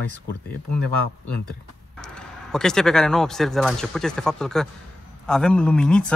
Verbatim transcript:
mai scurte, e undeva între. O chestie pe care nu o observ de la început este faptul că avem luminiță